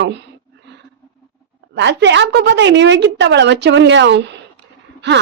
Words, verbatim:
वैसे आपको पता ही नहीं मैं कितना बड़ा बच्चा बन गया हूँ।